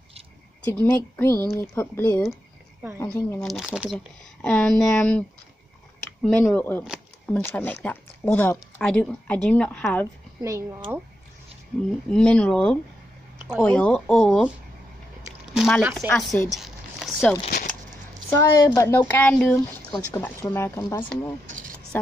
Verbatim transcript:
To make green, we put blue. Right. I think, and then that's what it is. And um, mineral oil. I'm gonna try to make that. Although I do, I do not have mineral, m mineral oil, oil or malic acid. acid. So sorry, but no can do. I'll just go back to America and buy some more.